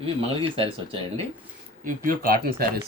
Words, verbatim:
ఇవి మంగళగిరి శారీస్ వచ్చాయండి. ఇవి ప్యూర్ కాటన్ శారీస్.